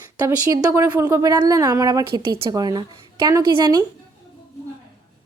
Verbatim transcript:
তবে সিদ্ধ করে ফুলকপি রাঁধলে না আমার আবার খেতে ইচ্ছে করে না, কেন কি জানি।